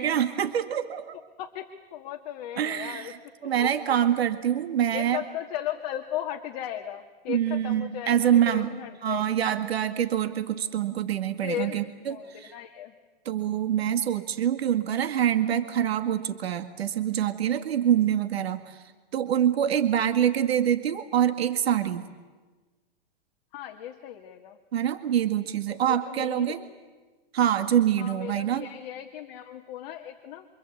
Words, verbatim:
क्या? बहुत तो मैं ना एक काम करती हूँ ये मैं। सब तो चलो कल को हट जाएगा, केक खत्म हो एज अ जाएगा, मैम, डेकोरेशन हट हाँ जाएगी। यादगार के तौर पे कुछ तो उनको देना ही पड़ेगा फिर गिफ्ट। तो देना ही है। तो मैं सोच रही हूँ कि उनका ना हैंड बैग खराब हो चुका है, जैसे वो जाती है ना कहीं घूमने वगैरह, तो उनको एक बैग लेके दे देती हूँ और एक साड़ी। हाँ ये सही रहेगा। है ना, ये दो चीजें। और जो आप जो क्या नीड लोगे? हो। हाँ जो नीड हाँ हो भाई मेरा भी ना। यही है कि मैं उनको ना एक ना